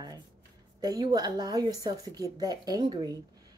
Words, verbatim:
that you will allow yourself to get that angry